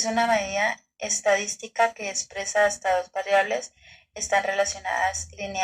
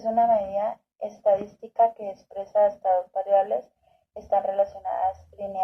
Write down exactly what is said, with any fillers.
Es una medida estadística que expresa hasta dos variables están relacionadas linealmente.